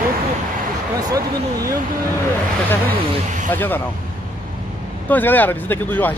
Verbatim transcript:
Então é só diminuindo. Você tá diminuindo, não adianta não. Então é isso, galera, visita aqui do Jorge.